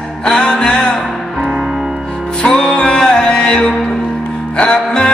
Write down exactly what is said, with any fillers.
I now, before I open up my